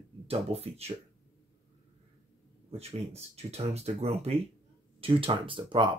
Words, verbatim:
double feature. Which means two times the grumpy, two times the problem.